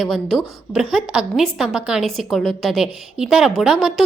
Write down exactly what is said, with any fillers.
ಒಂದು ಬೃಹತ್ ಅಗ್ನಿಸ್ತಂಭ ಕಾಣಿಸಿಕೊಳ್ಳುತ್ತದೆ. ಇದರ ಬುಡ ಮತ್ತು